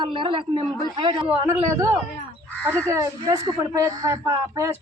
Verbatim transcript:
లేకపోతే మేము అనగలేదు అట్లయితే వేసుకుపోయి